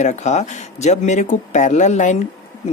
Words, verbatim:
रखा, जब मेरे को पैरेलल लाइन